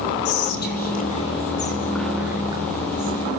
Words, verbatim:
Stay calm.